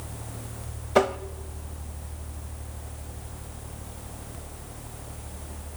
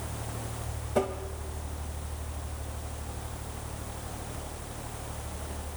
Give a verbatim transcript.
(no speech)